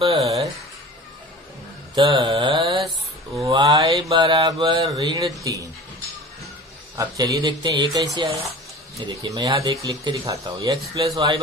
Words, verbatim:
पर दस वाई बराबर ऋण तीन। अब चलिए देखते हैं ये कैसे आया। ये देखिए मैं यहाँ देख लिख के दिखाता हूँ। X plus Y